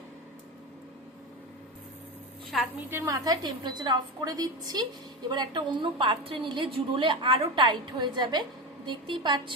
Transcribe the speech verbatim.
সাত মিনিটের মাথায় টেম্পারেচার অফ করে দিচ্ছি। এবার একটা অন্য পাত্রে নিলে জুড়োলে আরো টাইট হয়ে যাবে, দেখতেই পাচ্ছ।